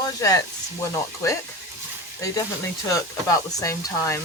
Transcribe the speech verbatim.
Courgettes were not quick. They definitely took about the same time